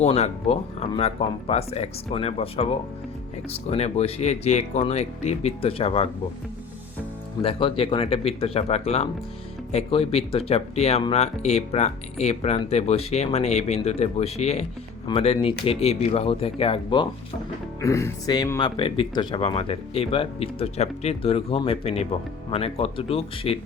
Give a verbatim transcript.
কোণ আঁকবো আমরা কম্পাস এক্স কোণে বসাবো, এক্স কোণে বসিয়ে যে কোনো একটি বৃত্তচাপ আঁকবো। দেখো যে কোনো একটা বৃত্তচাপ আঁকলাম। একই বৃত্তচাপটি আমরা এ এ প্রান্তে বসিয়ে মানে এই বিন্দুতে বসিয়ে আমাদের নিচের এই বিবাহু থেকে আঁকবো সেম মাপের বৃত্তচাপ আমাদের। এবার বৃত্তচাপটির দৈর্ঘ্য মেপে নিব, মানে কতটুক